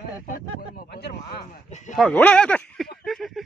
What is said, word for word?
எவ்வளோ